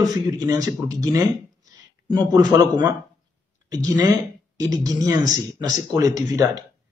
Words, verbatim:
figure guinéense porque Guiné não pode falar como Guiné e de guineense nessa coletividade.